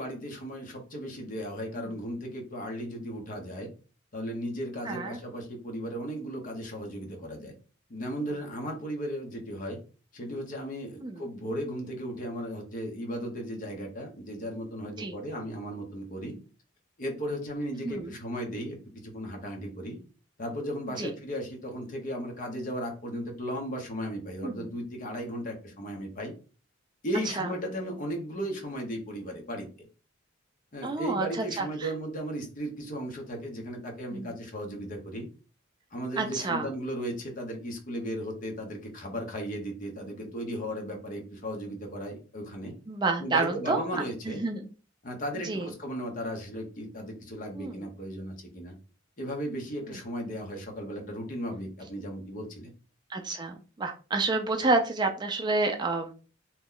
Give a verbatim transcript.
বাড়িতে সময় সবচেয়ে বেশি দেয়া হয়। কারণ ঘুম থেকে একটু আর্লি যদি উঠা যায়, তাহলে নিজের কাজের হ্যাঁ। পাশাপাশি পরিবারের অনেকগুলো কাজে সহযোগিতা করা যায়। যেমন ধরেন আমার পরিবারের যেটি হয়, সেটি হচ্ছে আমি হুম। খুব ভোরে ঘুম থেকে উঠে আমার হচ্ছে ইবাদতের যে জায়গাটা, যে যার মতন হয়তো জি। করে, আমি আমার মতন করি। এরপরে হচ্ছে আমি নিজেকে হুম। একটু সময় দেই, একটু কিছুক্ষণ হাঁটাহাঁটি করি। তারপর যখন জি। বাসায় ফিরে আসি তখন থেকে আমার কাজে যাওয়ার আগ পর্যন্ত একটা লম্বা সময় আমি পাই। হুম। অর্থাৎ দুই থেকে আড়াই ঘন্টা একটা সময় আমি পাই। এই আচ্ছা। সময়টাতে আমি অনেকগুলোই সময় দেই পরিবারে, বাড়িতে। হ্যাঁ, ও এই আচ্ছা, বাড়িতে আচ্ছা। সময় দেওয়ার মধ্যে আমার স্ত্রীর কিছু অংশ থাকে যেখানে তাকে আমি হুম। কাজে সহযোগিতা করি। আমাদের যে আচ্ছা। সন্তানগুলো রয়েছে তাদেরকে স্কুলে বের হতে, তাদেরকে খাবার খাইয়ে দিতে, তাদেরকে তৈরি হওয়ার ব্যাপারে একটু সহযোগিতা করাই ওখানে। বাহ! বাড়িতে দারুণ তো। বাবা-মা আ রয়েছে। আ তাদের জি। একটু খোঁজখবর নেওয়া, তারা আসলে কি তাদের কিছু লাগবে হুম। কিনা, প্রয়োজন আছে কিনা। এভাবে বেশি একটা হুম। সময় দেয়া হয় সকালবেলা একটা রুটিন মাফিক আপনি যেমনটি বলছিলেন। আচ্ছা, বাহ! আসলে বোঝা যাচ্ছে যে আপনি আসলে আম